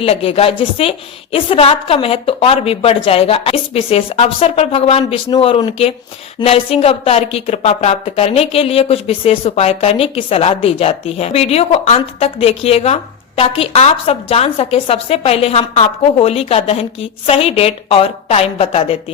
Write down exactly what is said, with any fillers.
लगेगा, जिससे इस रात का महत्व और भी बढ़ जाएगा। इस विशेष अवसर पर भगवान विष्णु और उनके नरसिंह अवतार की कृपा प्राप्त करने के लिए कुछ विशेष उपाय करने की सलाह दी जाती है। वीडियो को अंत तक देखिएगा ताकि आप सब जान सके। सबसे पहले हम आपको होलिका दहन की सही डेट और टाइम बता देती हैं।